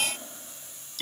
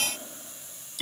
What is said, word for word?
(no speech)